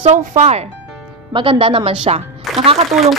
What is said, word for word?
So far, maganda naman siya. Nakakatulong